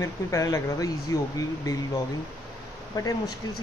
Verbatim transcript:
मेरे को पहले लग रहा था इजी होगी डेली व्लॉगिंग, बट ये मुश्किल से